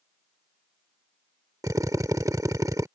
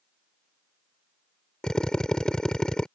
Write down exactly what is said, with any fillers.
(no speech)